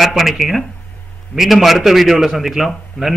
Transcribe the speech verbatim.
Share பண்ணிக்கங்க. மீண்டும் அடுத்த வீடியோல சந்திக்கலாம். நன்றி.